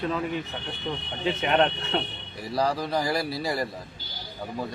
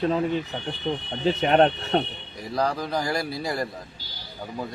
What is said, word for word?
ಚುನಾವಣೆಗೆ ಸಾಕಷ್ಟು ಅಧ್ಯಕ್ಷ ಯಾರಾಗ್ತಾರೆ ಇಲ್ಲ ಅದು ನಾವು ಹೇಳಿ ನಿನ್ನೆ ಹೇಳಿಲ್ಲ ಅದು